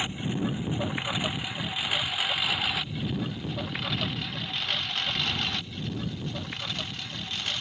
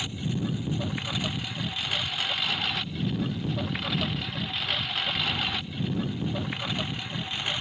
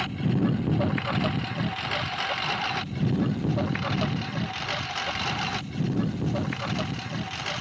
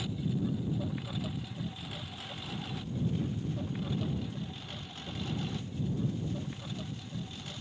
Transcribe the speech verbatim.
(no speech)